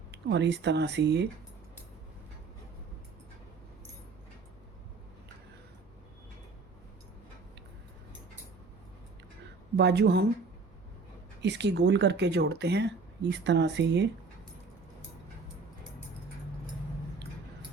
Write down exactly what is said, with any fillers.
और इस तरह से ये बाजू हम इसकी गोल करके जोड़ते हैं। इस तरह से ये